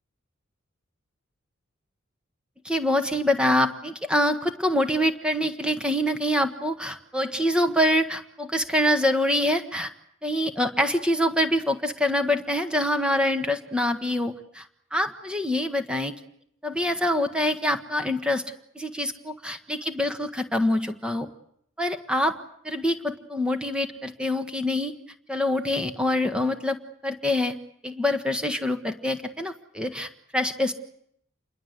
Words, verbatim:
देखिए, बहुत सही बताया आपने कि अ, खुद को मोटिवेट करने के लिए कहीं न कहीं आपको अ, चीज़ों पर फ़ोकस करना ज़रूरी है। कहीं अ, ऐसी चीज़ों पर भी फ़ोकस करना पड़ता है जहाँ हमारा इंटरेस्ट ना भी हो। आप मुझे ये बताएँ कि कभी ऐसा होता है कि आपका इंटरेस्ट किसी चीज़ को लेके बिल्कुल ख़त्म हो चुका हो, पर आप फिर भी खुद को मोटिवेट करते हो कि नहीं, चलो उठें और अ, मतलब करते हैं, एक बार फिर से शुरू करते हैं। कहते हैं ना, फ्रेश